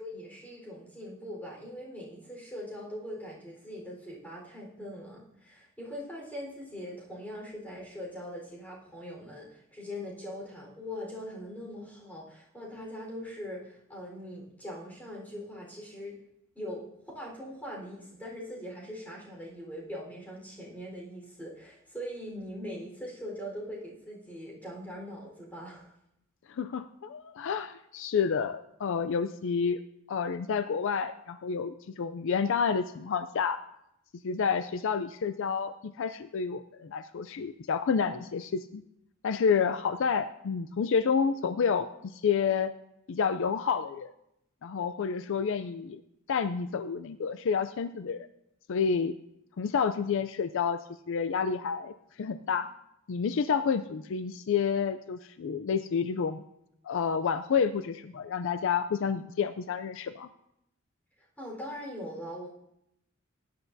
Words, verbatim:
也是一种进步吧，因为每一次社交都会感觉自己的嘴巴太笨了。你会发现自己同样是在社交的其他朋友们之间的交谈，哇，交谈的那么好，哇，大家都是呃，你讲了上一句话，其实有话中话的意思，但是自己还是傻傻的以为表面上前面的意思，所以你每一次社交都会给自己长点儿脑子吧。是的，呃，尤其呃人在国外，然后有这种语言障碍的情况下，其实在学校里社交一开始对于我们来说是比较困难的一些事情。但是好在，嗯，同学中总会有一些比较友好的人，然后或者说愿意带你走入那个社交圈子的人，所以同校之间社交其实压力还不是很大。你们学校会组织一些就是类似于这种呃晚会或者什么，让大家互相引荐、互相认识吗？哦，当然有了，